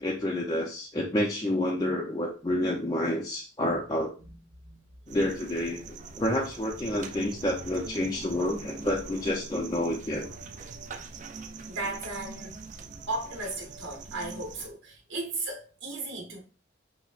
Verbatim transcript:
It really does. It makes you wonder what brilliant minds are out there today. Perhaps working on things that will change the world, but we just don't know it yet. That's an optimistic thought. I hope so. It's easy to